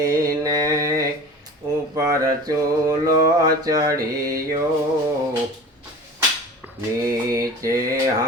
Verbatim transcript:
ઉપર ચૂલો ચડ્યો નીચે